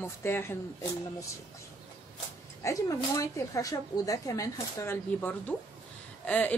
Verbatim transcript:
مفتاح الموسيقي. ادي مجموعة الخشب، وده كمان هشتغل بيه برضو. آه